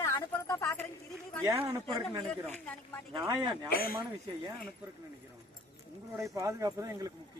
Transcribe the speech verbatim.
அனுப்புறதான் பாக்குறேன். திரும்பி ஏன் அனுப்புறதுக்கு நினைக்கிறோம்? நியாயம் நியாயமான விஷயம். ஏன் அனுப்புறதுக்கு நினைக்கிறோம்? உங்களுடைய பாதுகாப்பு தான் எங்களுக்கு முக்கியம்.